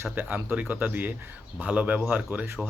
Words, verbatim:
সাথে আন্তরিকতা দিয়ে ভালো ব্যবহার করে